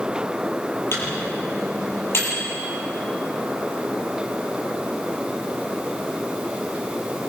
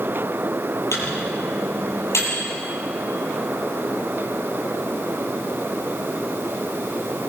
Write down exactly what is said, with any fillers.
(no speech)